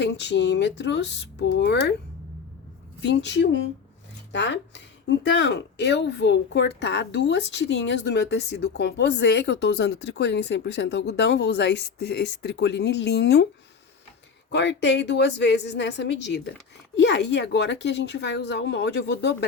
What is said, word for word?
centímetros por vinte e um, tá? Então, eu vou cortar duas tirinhas do meu tecido composê, que eu tô usando tricoline cem por cento algodão, vou usar esse, esse tricoline linho. Cortei duas vezes nessa medida. E aí, agora que a gente vai usar o molde, eu vou dobrar